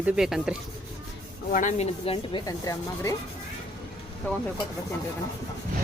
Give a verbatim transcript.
ಇದು ಬೇಕಂತ್ರಿ, ಒಣ ಮೀನದ ಗಂಟು ಬೇಕಂತ್ರಿ ಅಮ್ಮಗ್ರಿ. ತೊಗೊಂಡು ಹೋಗ್ಕೊತ ಬರ್ತೀನಿ ರೀ ಅದನ್ನು.